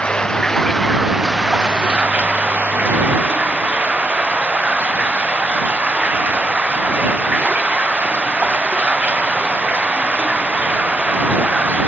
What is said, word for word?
(no speech)